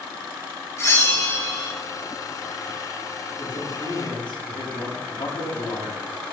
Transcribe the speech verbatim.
For some reasons, it is one bucket of water.